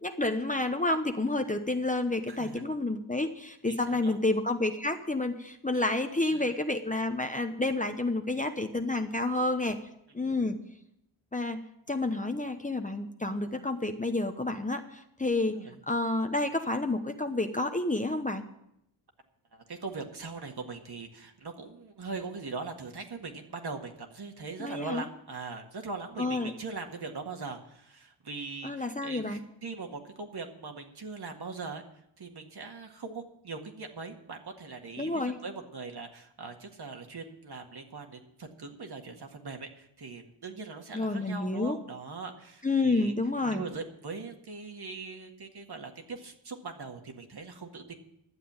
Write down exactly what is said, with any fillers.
Nhất định mà, đúng hông? Thì cũng hơi tự tin lên về cái tài chính của mình một tí, thì sau này mình tìm một công việc khác thì mình mình lại thiên về cái việc là ba à, đem lại cho mình một cái giá trị tinh thần cao hơn nè. Ừm, và cho mình hỏi nha, khi mà bạn chọn được cái công việc bây giờ của bạn á, thì, ờ, đây có phải là một cái công việc có ý nghĩa hông bạn? À, cái công việc sau này của mình thì nó cũng hơi có cái gì đó là thử thách với mình ấy. Ban đầu mình cảm thấy thấy rất là Vậy lo hả? lắng, à, rất lo lắng Ờ. vì mình mình chưa làm cái việc đó bao giờ. Vì, Ơ, là sao ờ, vậy bạn? khi mà một cái công việc mà mình chưa làm bao giờ ấy, thì mình sẽ không có nhiều kinh nghiệm mấy. Bạn có thể là để ý Đúng ví dụ rồi. với một người là, ờ, trước giờ là chuyên làm liên quan đến phần cứng, bây giờ chuyển sang phần mềm ấy, thì đương nhiên là nó sẽ là Rồi, khác mình nhau, đúng không? hiểu. Đó, Ừm, thì đúng rồi. nhưng mà với với cái cái cái, gọi là, cái tiếp x xúc ban đầu thì mình thấy là không tự tin.